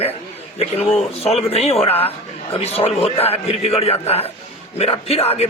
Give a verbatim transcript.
लेकिन वो सॉल्व नहीं हो रहा, कभी सॉल्व होता है फिर बिगड़ जाता है। मेरा फिर आगे